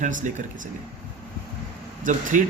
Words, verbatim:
लेकर के चले। जब थ्री